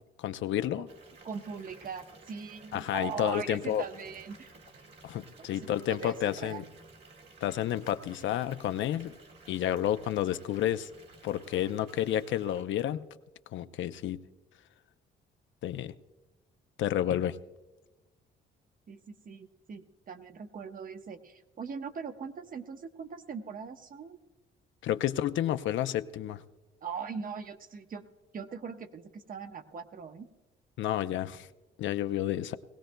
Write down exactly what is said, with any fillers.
con subirlo. Con publicar, sí. Ajá, y todo el Ay, ese tiempo, también. sí, todo el Súper tiempo te hacen, estresante. te hacen empatizar con él y ya luego cuando descubres por qué no quería que lo vieran, como que sí te, te revuelve. Sí, sí, sí, sí, también recuerdo ese. Oye, no, pero ¿cuántas, entonces, cuántas temporadas son? Creo que esta última fue la séptima. Ay, no, yo te estoy, yo, yo te juro que pensé que estaba en la cuatro, ¿eh? No, ya, ya llovió de esa.